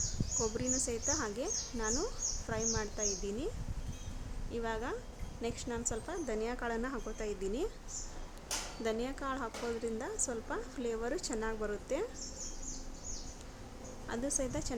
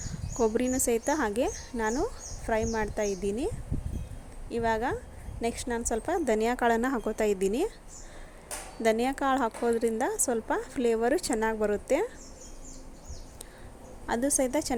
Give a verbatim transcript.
ಕೊಬ್ಬರಿನೂ ಸಹಿತ ಹಾಗೆ ನಾನು ಫ್ರೈ ಮಾಡ್ತಾ ಇದ್ದೀನಿ. ಇವಾಗ ನೆಕ್ಸ್ಟ್ ನಾನು ಸ್ವಲ್ಪ ಧನಿಯಾ ಕಾಳನ್ನು ಹಾಕೋತಾ ಇದ್ದೀನಿ. ಧನಿಯಾ ಕಾಳು ಹಾಕೋದ್ರಿಂದ ಸ್ವಲ್ಪ ಫ್ಲೇವರು ಚೆನ್ನಾಗಿ ಬರುತ್ತೆ. ಅದು ಸಹಿತ